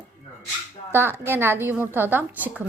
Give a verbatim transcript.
Da genelde yumurtadan çıkın.